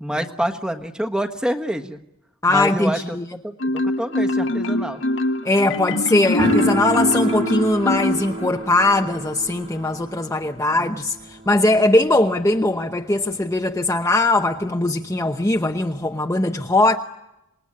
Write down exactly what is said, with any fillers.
Mas, particularmente, eu gosto de cerveja. Ah, Mas eu acho que eu entendi. nunca, to- nunca tomei esse artesanal. É, pode ser. A artesanal, elas são um pouquinho mais encorpadas, assim, tem umas outras variedades. Mas é, é bem bom, é bem bom. Aí vai ter essa cerveja artesanal, vai ter uma musiquinha ao vivo ali, um ro- uma banda de rock.